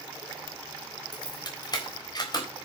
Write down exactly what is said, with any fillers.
(no speech)